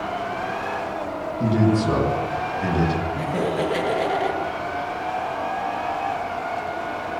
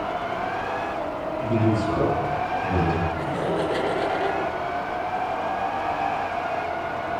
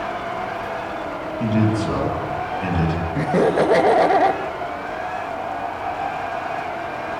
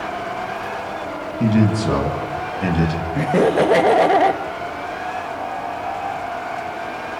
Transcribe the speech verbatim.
He did so. End it.